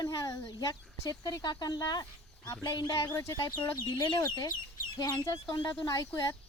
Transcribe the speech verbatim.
ह्या ह्या शेतकरी काकांना आपल्या इंडिया ॲग्रोचे काही प्रोडक्ट दिलेले होते, हे ह्यांच्याच तोंडातून ऐकूयात